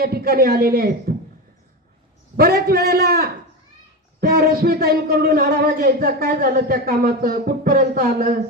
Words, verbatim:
या ठिकाणी आलेले आहेत. बऱ्याच वेळेला त्या रश्मीताईंकडून आढावा घ्यायचा, काय झालं त्या कामाचं, कुठपर्यंत आलं,